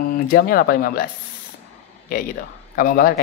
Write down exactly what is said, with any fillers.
jamnya delapan lima belas. Kayak gitu. Gampang banget